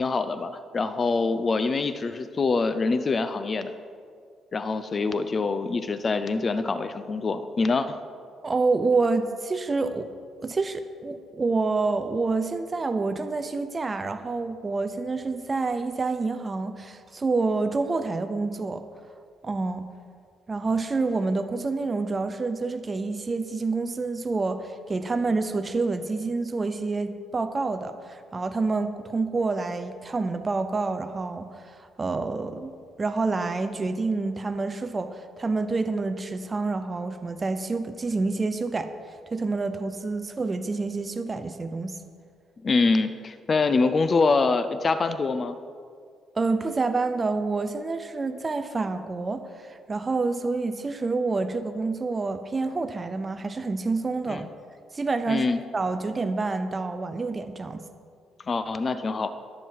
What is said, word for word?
挺好的吧。然后我因为一直是做人力资源行业的，然后所以我就一直在人力资源的岗位上工作。你呢？哦，我其实我其实我我现在我正在休假，然后我现在是在一家银行做中后台的工作，嗯，然后是我们的工作内容主要是就是给一些基金公司做，给他们所持有的基金做一些报告的，然后他们通过来看我们的报告，然后呃。然后来决定他们是否他们对他们的持仓，然后什么再修进行一些修改，对他们的投资策略进行一些修改这些东西。嗯，那你们工作加班多吗？呃，不加班的，我现在是在法国，然后所以其实我这个工作偏后台的嘛，还是很轻松的，嗯基本上是嗯，早九点半到晚六点这样子。哦哦，那挺好。